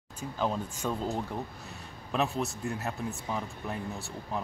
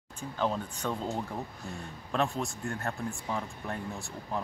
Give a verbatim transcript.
I wanted silver or gold, mm. but unfortunately it didn't happen. It's part of the plan, you know, it's all part of